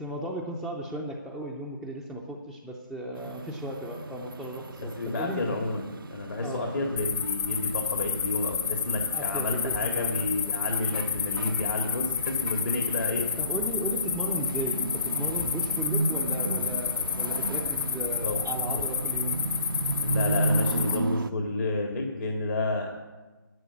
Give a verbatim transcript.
بس الموضوع بيكون صعب شوية إنك في أول اليوم وكده لسه ما فُقتش، بس آه، ما فيش وقت بقى، فمضطر أروح بس الصبح. طب قُل بيبقى لي أفيد أنت. عمومًا، أنا باحسّه آه. أفيد ب بي بيدّي طاقة بقية اليوم أو تحس إنّك أفيد عملت للجسم حاجة فعلًا. بيعلّي الأدرينالين بيعلّي بُص تحس إن الدنيا كده إيه. طب قُل لي قُل لي بتتمرّن إزاي؟ أنت بتتمرّن push pull leg والّا والّا والّا بتركّز آه. على عضلة كل يوم؟ لا، لا، أنا ماشي بنظام push pull leg لإن ده